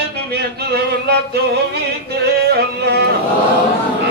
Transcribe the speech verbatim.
দুনিয়া তো আল্লাহ তৌফিক দে আল্লাহ।